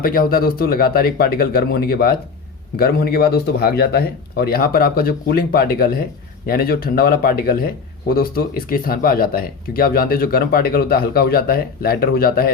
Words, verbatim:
पे क्या होता है दोस्तों, लगातार एक पार्टिकल गर्म होने के बाद गर्म होने के बाद दोस्तों भाग जाता है और यहाँ पर आपका जो कूलिंग पार्टिकल है यानी जो ठंडा वाला पार्टिकल है वो दोस्तों इसके स्थान पर आ जाता है, क्योंकि आप जानते हैं जो गर्म पार्टिकल होता है हल्का हो जाता है, लाइटर हो जाता है,